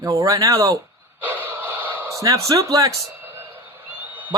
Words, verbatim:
You know, right now, though, snap suplex.